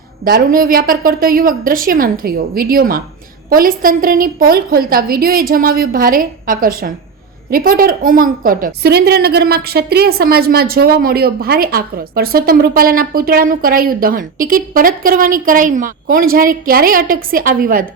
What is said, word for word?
દારૂનો વ્યાપાર કરતો યુવક દ્રશ્યમાન થયો વિડીયોમાં. પોલીસ તંત્રની પોલ ખોલતા વિડીયોએ જમાવ્યું ભારે આકર્ષણ. રિપોર્ટર ઉમંગ કોટક. સુરેન્દ્રનગરમાં ક્ષત્રિય સમાજમાં જોવા મળ્યો ભારે આક્રોશ. પરસોત્તમ રૂપાલાના પુતળાનું કરાયું દહન. ટિકિટ પરત કરવાની કરાઈ માંગ. કોણ જ્યારે ક્યારે અટકશે આ વિવાદ?